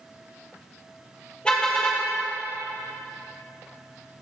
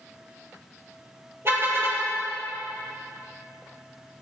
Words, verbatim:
(no speech)